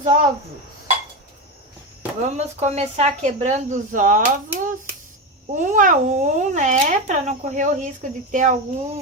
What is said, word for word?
ovos. Vamos começar quebrando os ovos um a um, né? Para não correr o risco de ter algum